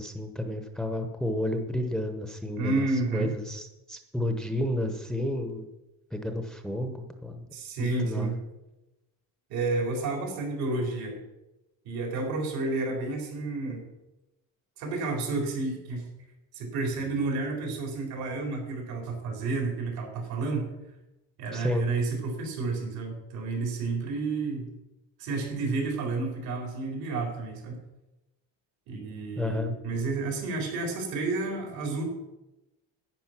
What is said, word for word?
assim, também ficava com o olho brilhando, assim, vendo as Uhum. coisas explodindo, assim, pegando fogo. Pô, Sim, muito da hora. sim. É, eu gostava bastante de biologia. E até o professor, ele era bem assim. Sabe aquela pessoa que se, que se percebe no olhar da pessoa, assim, que ela ama aquilo que ela tá fazendo, aquilo que ela tá falando? Era, Sim, era esse professor, assim, sabe? Então ele sempre. Assim, acho que de ver ele falando, eu ficava assim, admirado também, sabe? E, aham. mas assim, acho que essas três é azul.